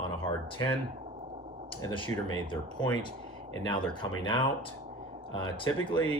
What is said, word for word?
on a hard ten, and the shooter made their point, and now they're coming out. Uh, typically,